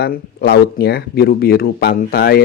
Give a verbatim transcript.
lautnya, biru-biru pantai